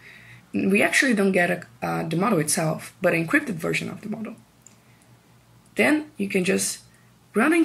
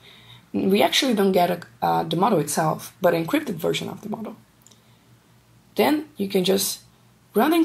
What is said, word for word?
We actually don't get a, uh, the model itself, but an encrypted version of the model. Then you can just run the